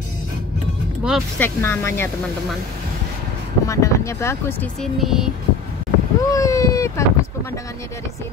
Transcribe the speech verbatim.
Wolfsek namanya teman-teman. Pemandangannya bagus di sini. Wih, bagus pemandangannya dari sini.